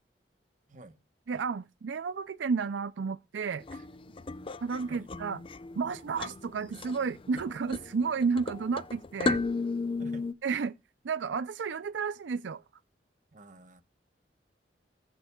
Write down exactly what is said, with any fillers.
はい。で、あ、電話かけてんだなと思って、片付けてたら、もしもしとか言ってすごい、なんかすごいなんか怒鳴ってきて、で、なんか私を呼んでたらしいんですよ。ああ、